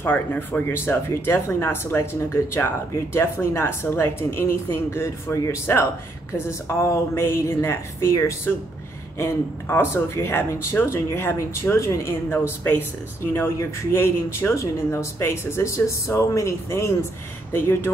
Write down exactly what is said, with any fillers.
partner for yourself. You're definitely not selecting a good job. You're definitely not selecting anything good for yourself, because it's all made in that fear soup. And also, if you're having children, you're having children in those spaces. You know, you're creating children in those spaces. It's just so many things that you're doing